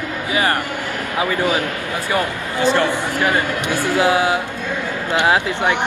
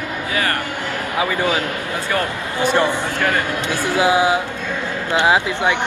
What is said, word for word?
Yeah. How we doing? Let's go. Let's go. Let's get it. This is uh the Athletes Like